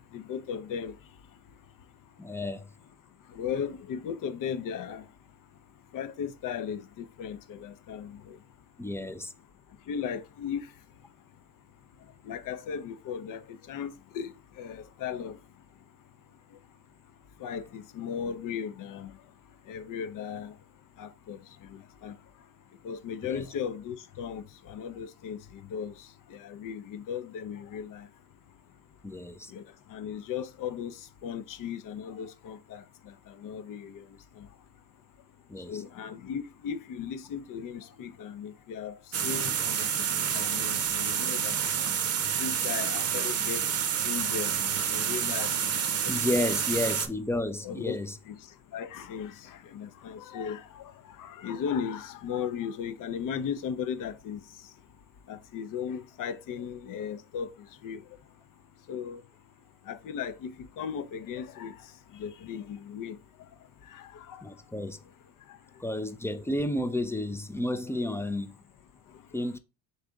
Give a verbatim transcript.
the both of them. Uh, Well, the both of them, their fighting style is different. You understand? yes. I feel like if, like I said before, Jackie Chan's uh, style of fight is more real than every other actors. You understand? Because Yes. majority of those stunts and all those things he does, they are real. He does them in real life. Yes. You understand? It's just all those punches and all those contacts that are not real. You understand? Yes. So, and if if you listen to him speak and if you have seen some of his interviews, you will know that this guy actually gets injured in real life Yes. Yes. He does. for most Yes. of his fight scenes. You understand? So his own is more real. So you can imagine somebody that is that his own fighting uh, stuff is real. So I feel like if you come up against with Jet Li, he will win. Of course. Because Jet Li movies is mostly on film